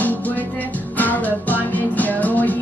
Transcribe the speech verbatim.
любити, але пам'ять героїв